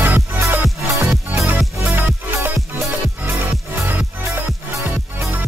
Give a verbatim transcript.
(no speech)